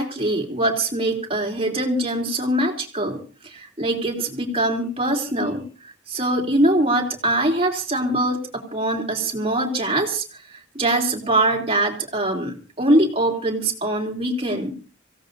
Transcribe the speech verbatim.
exactly what's make a hidden gem so magical. Like it's become personal. So you know what? I have stumbled upon a small jazz jazz bar that um, only opens on weekend.